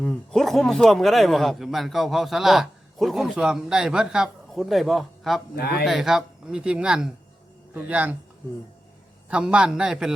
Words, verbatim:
ขุดคุมสวมก็ได้บ่ครับคือบ้านเก่าเผาสลาขุดคุมสวมได้เบิดครับขุดได้บ่ครับขุดได้ครับมีทีมงานทุกอย่างทำบ้านได้เป็น